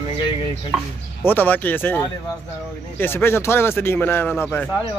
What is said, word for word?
महंगाई गई खड़ी वो तो वाकई है सही। स्पेशल थोड़े वास्ते डी मनाया वंदा पे।